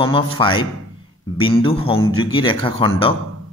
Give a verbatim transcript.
কমা five বিন্দু সংযোগী ৰেখাখণ্ডক